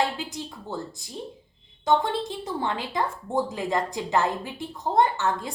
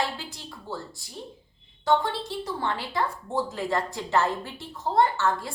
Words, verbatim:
Diabetic বলছি তখনই কিন্তু মানেটা বদলে যাচ্ছে। ডায়াবেটিক হওয়ার আগে